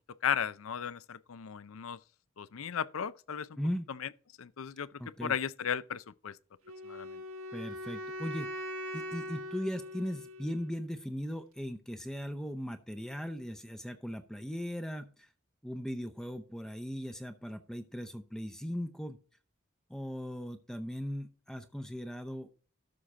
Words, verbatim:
caras, ¿no? Deben estar como en unos dos mil aprox, tal vez un Mm. poquito menos. Entonces, yo creo que por Okey. ahí estaría el presupuesto aproximadamente. Perfecto. Oye, y y y tú ya tienes bien, bien definido en que sea algo material, ya sea sea con la playera, un videojuego por ahí, ya sea para Play tres o Play cinco, o también has considerado